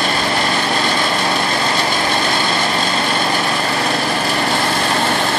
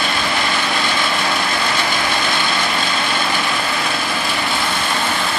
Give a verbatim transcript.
(no speech)